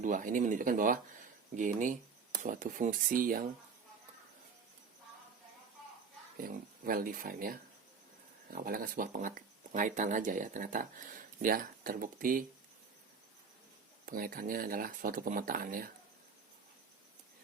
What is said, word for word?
dua. Ini menunjukkan bahwa G ini suatu fungsi yang yang well defined ya. Awalnya kan sebuah pengaitan aja ya, ternyata dia terbukti pengaitannya adalah suatu pemetaan ya.